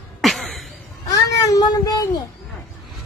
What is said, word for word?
Anan bunu beğeni.